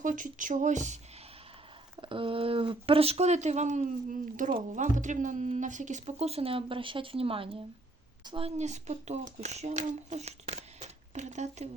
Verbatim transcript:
хочуть чогось е, перешкодити вам дорогу. Вам потрібно на всякі спокуси не обращати внимання. Послання з потоку. Що вам хочуть передати